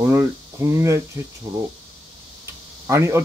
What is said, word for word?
오늘 국내 최초로 아니